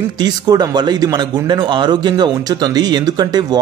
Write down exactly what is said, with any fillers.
తీసుకోవడం వల్ల ఇది మన గుండెను ఆరోగ్యంగా ఉంచుతుంది. ఎందుకంటే